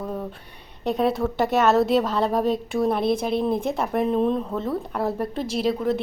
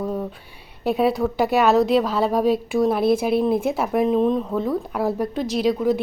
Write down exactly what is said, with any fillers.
এখানে থোরটাকে আলু দিয়ে ভালোভাবে একটু নাড়িয়ে চাড়িয়ে নিয়েছে, তারপরে নুন, হলুদ আর অল্প একটু জিরে গুঁড়ো